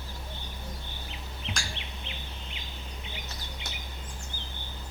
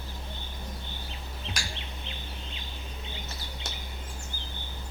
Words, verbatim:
(no speech)